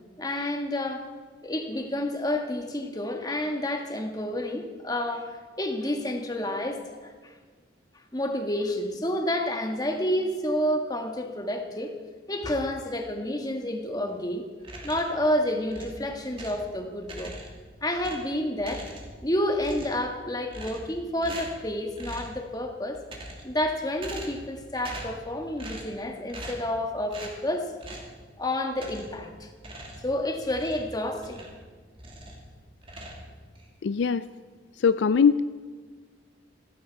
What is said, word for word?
and uh, it becomes a teaching tool, and that's empowering. Uh, it decentralized motivation. So that anxiety is so counterproductive. It turns recognitions into a game, not a genuine reflections of the good work. I have been there. You end up like working for the praise, not the purpose. That's when the people start performing busyness instead of a focus on the impact. So it's very exhausting. Yes. So coming